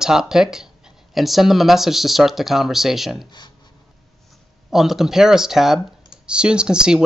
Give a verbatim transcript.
top pick and send them a message to start the conversation. On the Compare Us tab, students can see what